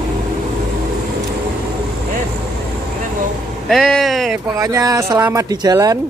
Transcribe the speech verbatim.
Eh, pokoknya selamat di jalan.